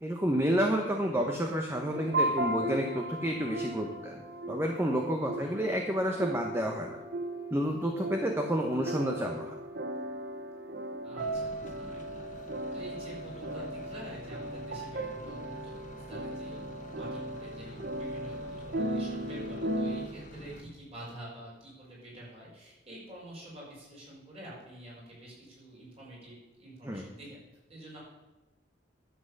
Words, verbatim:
এরকম মিল না হলে তখন গবেষকরা সাধারণত কিন্তু এরকম বৈজ্ঞানিক তথ্যকে একটু বেশি গুরুত্ব দেন। তবে এরকম লোককথা এগুলি একেবারে আসলে বাদ দেওয়া হয় না। নতুন তথ্য পেতে তখন অনুসন্ধান চালানো হয়। আচ্ছা। তো এই যে বন্ধুরা দেখলা যে আমাদের দেশে বিভিন্ন তাদের যে মাটি থেকে যে বিভিন্ন ইস্যু বের করে, তো এই ক্ষেত্রে কি, কি বাধা বা কি করলে বেটার হয়? এই পরামর্শ বা বিশ্লেষণ করে আপনি আমাকে বেশ কিছু ইনফরমেটিভ হুম। ইনফরমেশন দিলেন। তো এজন্য